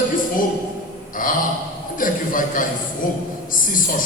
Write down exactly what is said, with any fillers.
de fogo. Ah, onde é que vai cair fogo se só